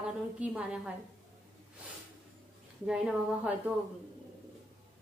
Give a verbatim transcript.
লাগানোর কি মানে হয় জানি না বাবা, হয়তো